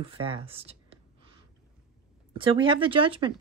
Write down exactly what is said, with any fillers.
fast. So we have the Judgment